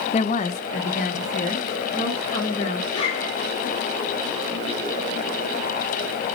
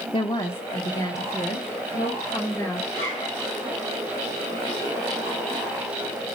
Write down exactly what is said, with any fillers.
There was, I began to fear, no common ground.